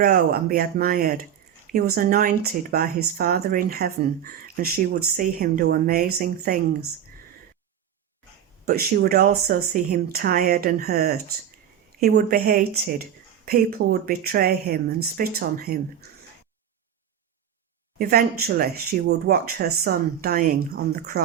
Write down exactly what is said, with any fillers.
grow and be admired. He was anointed by his Father in heaven, and she would see him do amazing things. But she would also see him tired and hurt. He would be hated. People would betray him and spit on him. Eventually, she would watch her son dying on the cross.